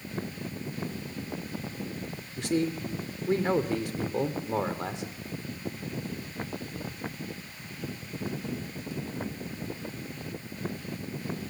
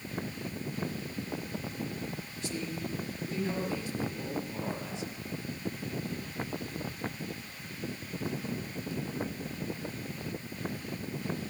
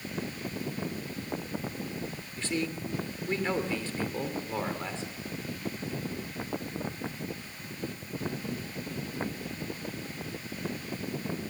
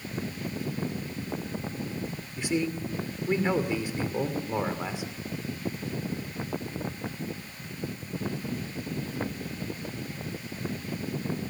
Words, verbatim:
You see, we know these people, more or less.